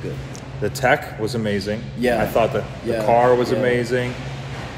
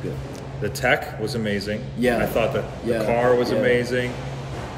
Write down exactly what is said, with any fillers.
The tech was amazing. Yeah. I thought that yeah. the car was yeah. amazing.